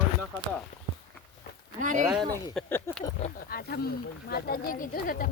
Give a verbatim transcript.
ના ખાતા નહીં આઠમ માતાજી કીધું છે